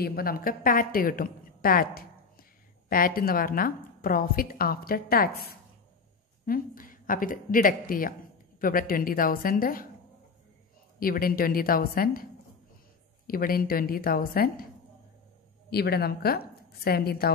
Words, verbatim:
ചെയ്യുമ്പോൾ നമുക്ക് പാറ്റ് കിട്ടും. പാറ്റ് പാറ്റ് എന്ന് പറഞ്ഞാൽ പ്രോഫിറ്റ് ആഫ്റ്റർ ടാക്സ്. അപ്പം ഇത് ഡിഡക്റ്റ് ചെയ്യാം. ഇപ്പോൾ ഇവിടെ ട്വൻറ്റി തൗസൻഡ്, ഇവിടെയും ട്വൻറ്റി തൗസൻഡ്, ഇവിടെയും ട്വൻറ്റി തൗസൻഡ്, ഇവിടെ നമുക്ക് സെവൻറ്റീൻ തൗസൻഡ്